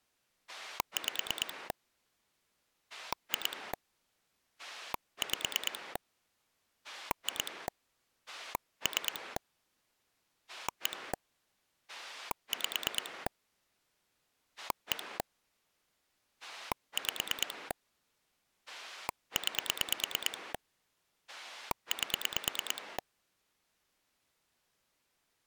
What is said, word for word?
(no speech)